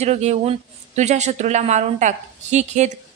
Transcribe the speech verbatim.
वज्र घेऊन तुझ्या शत्रूला मारून टाक. ही खेद